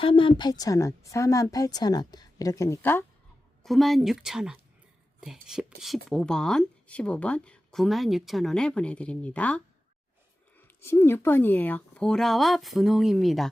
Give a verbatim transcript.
사만 팔천 원, 사만 팔천 원 이렇게 하니까 구만 육천 원. 네, 십오 번, 십오 번 구만 육천 원에 보내드립니다. 십육 번이에요. 보라와 분홍입니다.